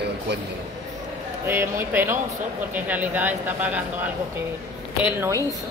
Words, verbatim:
Cuéntanos. Eh, muy penoso porque en realidad está pagando algo que, que él no hizo.